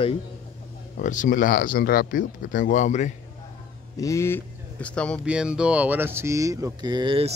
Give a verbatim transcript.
ahí, a ver si me las hacen rápido porque tengo hambre. Y estamos viendo ahora sí lo que es